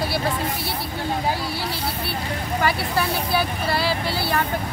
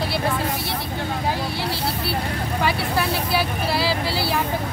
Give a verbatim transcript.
ये बस इनकी ये दिख रही महंगाई ये नहीं दिख रही। पाकिस्तान ने क्या कराया, पहले यहाँ पे